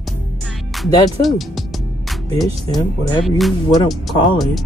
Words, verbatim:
That too. Bitch, simp, whatever you want to call it.